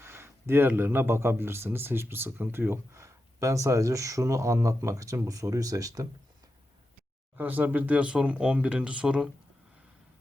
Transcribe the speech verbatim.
Diğerlerine bakabilirsiniz. Hiçbir sıkıntı yok. Ben sadece şunu anlatmak için bu soruyu seçtim. Arkadaşlar bir diğer sorum on birinci soru.